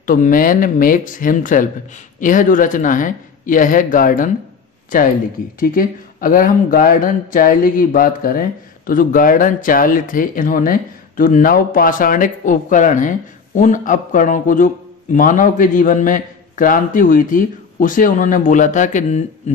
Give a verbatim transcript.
तो man makes himself, यह जो रचना है यह है गार्डन चाइल्ड की। ठीक है, अगर हम गार्डन चाइल्ड की बात करें तो जो गार्डन चाइल्ड थे इन्होंने जो नवपाषाणिक उपकरण हैं उन उपकरणों को जो मानव के जीवन में क्रांति हुई थी उसे उन्होंने बोला था कि